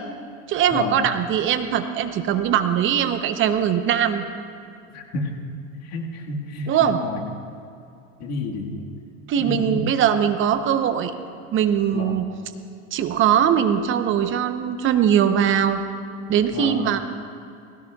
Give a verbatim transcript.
Chứ em học cao đẳng thì em thật em chỉ cầm cái bằng đấy em cạnh tranh với người Việt Nam, đúng không? Thế thì thì mình bây giờ mình có cơ hội, mình vâng. chịu khó mình trau dồi cho cho nhiều vào, đến khi vâng. mà